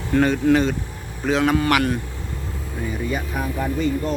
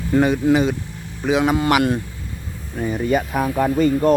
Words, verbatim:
หนืดหนืดเปลืองน้ำมันระยะทางการวิ่งก็